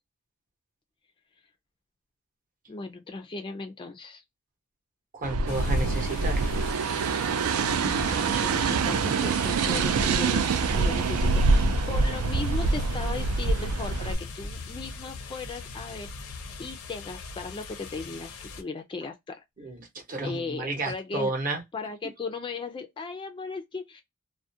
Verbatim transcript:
Bueno, transfiéreme entonces. ¿Cuánto vas a necesitar? Por lo mismo te estaba diciendo, por para que tú misma fueras a ver y te gastaras lo que te tenías que tuvieras que gastar. Tú eres eh, muy gastona. Para que, para que tú no me vayas a decir, ay amor, es que